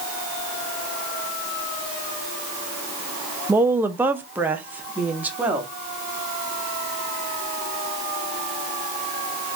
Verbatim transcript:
Mole above breath means well.